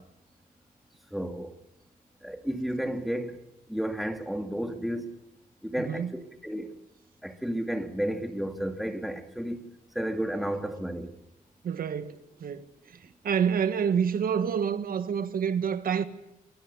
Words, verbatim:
So, uh, if you can get your hands on those deals, you can Mm-hmm. actually actually you can benefit yourself, right? You can actually save a good amount of money. Right, right. And, and and we should also not also not forget the time.